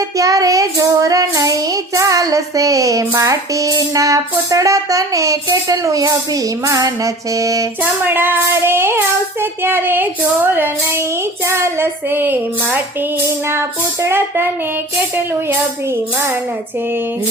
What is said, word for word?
ત્યારે જોર નહીં ચાલશે, માટીના પૂતળા તને કેટલું અભિમાન છે. જમણા રે આવશે ત્યારે જોર નહીં ચાલશે, માટીના પૂતળા તને કેટલું અભિમાન છે.